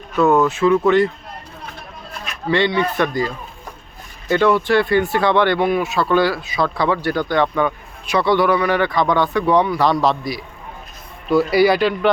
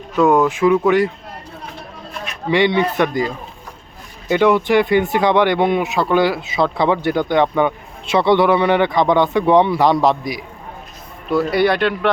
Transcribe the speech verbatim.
তো শুরু করি মেইন মিক্সচার দিয়ে। এটা হচ্ছে ফেন্সি খাবার এবং সকলে শর্ট খাবার, যেটাতে আপনার সকল ধরনের খাবার আছে গম ধান বাদ দিয়ে। তো এই আইটেমটা